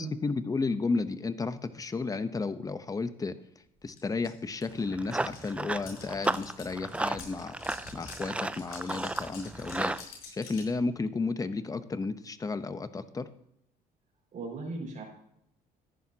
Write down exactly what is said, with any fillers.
كتير بتقول الجملة دي، أنت راحتك في الشغل، يعني أنت لو لو حاولت تستريّح بالشكل اللي الناس عارفاه، اللي هو أنت قاعد مستريّح، قاعد مع مع أخواتك، مع أولادك لو عندك أولاد، شايف إن ده ممكن يكون مُتعب ليك أكتر من إن أنت تشتغل أوقات أكتر؟ والله مش عارف.